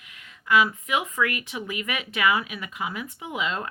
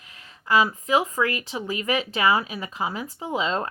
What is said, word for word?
Um, feel free to leave it down in the comments below.